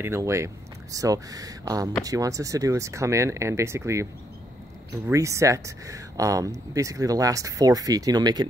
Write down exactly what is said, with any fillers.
away. So um, what she wants us to do is come in and basically reset um, basically the last four feet, you know, make it